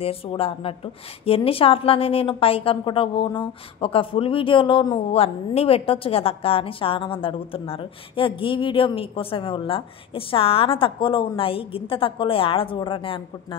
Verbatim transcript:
చూడ అన్నట్టు. ఎన్ని షార్ట్లని నేను పైకి అనుకుంటా పోను, ఒక ఫుల్ వీడియోలో నువ్వు అన్నీ పెట్టొచ్చు కదక్క అని చాలా మంది అడుగుతున్నారు. ఇక ఈ వీడియో మీకోసమే ఉల్లా చాలా తక్కువలో ఉన్నాయి, గింత తక్కువలో ఏడ చూడరని అనుకుంటున్నాను.